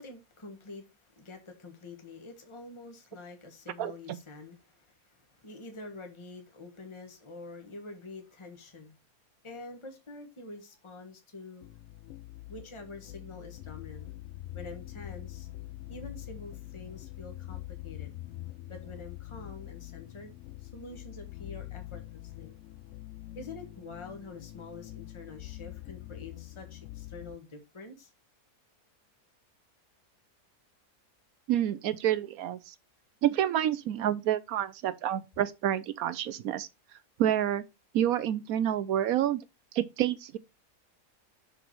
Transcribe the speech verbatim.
complete get that completely. It's almost like a signal you send. You either radiate openness or you radiate tension. And prosperity responds to whichever signal is dominant. When I'm tense, even simple things feel complicated. But when I'm calm and centered, solutions appear effortlessly. Isn't it wild how the smallest internal shift can create such external difference? Hmm, it really is. It reminds me of the concept of prosperity consciousness, where your internal world dictates